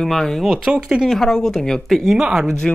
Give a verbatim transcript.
じゅうまんえんを長期的に払うことによって今あるじゅう